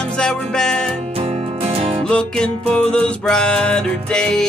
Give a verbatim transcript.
times that were bad, looking for those brighter days.